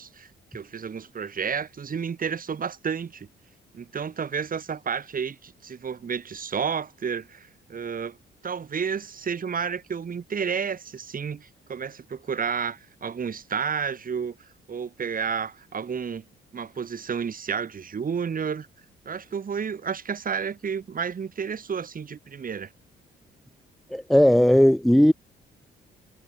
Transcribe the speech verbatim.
que eu fiz alguns projetos e me interessou bastante. Então, talvez essa parte aí de desenvolvimento de software, uh, talvez seja uma área que eu me interesse, assim, comece a procurar algum estágio ou pegar alguma posição inicial de júnior. Eu acho que eu vou, acho que essa área que mais me interessou, assim, de primeira. É, e